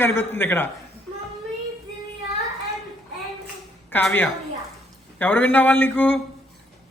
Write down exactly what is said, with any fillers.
కనిపిస్తుంది ఇక్కడ. కావ్య ఎవరు విన్ అవ్వాలి నీకు?